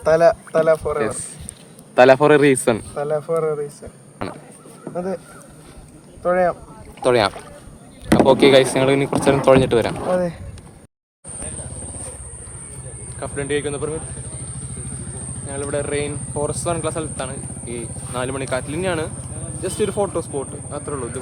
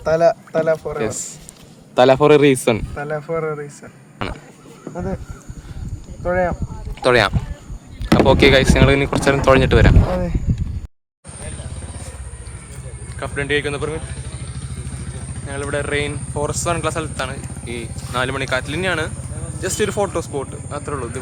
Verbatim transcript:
തല തല ഫോർ തല ഫോർ എ റീസൺ തല ഫോർ എ റീസൺ അത് തുഴയാം തുഴയാം അപ്പോൾ ഓക്കെ ഗൈസ്, ഞങ്ങൾ ഇനി കുറച്ച് നേരം തുഴഞ്ഞിട്ട് വരാം. അതെ കപ്പലണ്ടി കഴിക്കുന്ന പെർമിറ്റ്. ഞങ്ങളിവിടെ റെയിൻ ഫോറസ്റ്റ് പറഞ്ഞിട്ടുള്ള സ്ഥലത്താണ്. ഈ നാല് മണി കാറ്റിൽ തന്നെയാണ്. ജസ്റ്റ് ഒരു ഫോട്ടോ സ്പോട്ട് അത്രേ ഉള്ളൂ.